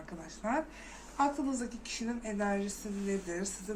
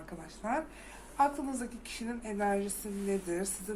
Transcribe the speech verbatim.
arkadaşlar. Aklınızdaki kişinin enerjisi nedir? Sizin